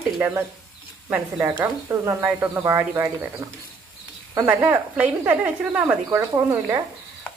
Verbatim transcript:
ഇല്ലെന്ന് മനസ്സിലാക്കാം. ഇത് നന്നായിട്ടൊന്ന് വാടി വാടി വരണം. അപ്പം നല്ല ഫ്ലെയിമിൽ തന്നെ വെച്ചിരുന്നാൽ മതി, കുഴപ്പമൊന്നുമില്ല.